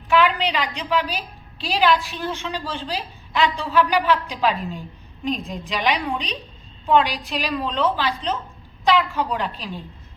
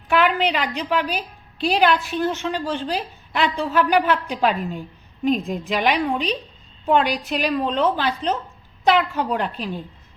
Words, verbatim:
কার মেয়ে রাজ্য পাবে, কে রাজ সিংহাসনে বসবে, এত ভাবনা ভাবতে পারিনি। নিজের জ্বালায় মরি, পরের ছেলে মরলো বাঁচলো তার খবর রাখিনি।